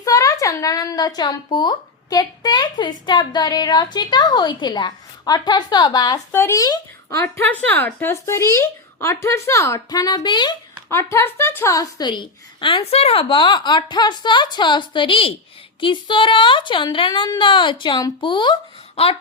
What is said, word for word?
ଈଶ୍ୱର ଚନ୍ଦ୍ରାନନ୍ଦ ଚମ୍ପୁ କେତେ ଖ୍ରୀଷ୍ଟାବ୍ଦରେ ରଚିତ ହୋଇଥିଲା? ଅଠରଶହ ବାସ୍ତରି, ଅଠରଶହ ଅଠସ୍ତରି, ଅଠରଶହ ଅଠାନବେ, ଅଠରଶହ ଛଅସ୍ତରି। ଆନ୍ସର ହବ ଅଠରଶହ ଛଅସ୍ତରି। କିଶୋର ଚନ୍ଦ୍ରାନନ୍ଦ ଚମ୍ପୁ